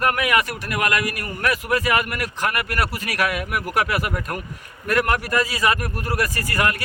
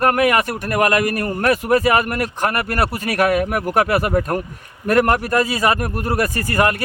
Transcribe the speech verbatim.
का मैं यहाँ से उठने वाला भी नहीं हूँ। मैं सुबह से आज मैंने खाना पीना कुछ नहीं खाया है, मैं भूखा प्यासा बैठा हूँ। मेरे माँ पिताजी साथ में बुजुर्ग अस्सी अस्सी साल के